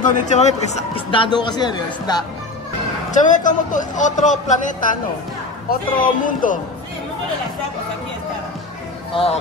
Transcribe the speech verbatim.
Donate siya mami, isda daw kasi yan, isda. Siya como to otro planeta, no? Otro mundo. Oh,